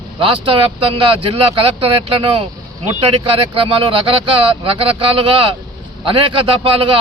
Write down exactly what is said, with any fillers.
రాష్ట్ర వ్యాప్తంగా జిల్లా కలెక్టరేట్లను ముట్టడి కార్యక్రమాలు రకరకాల రకరకాలుగా అనేక దఫాలుగా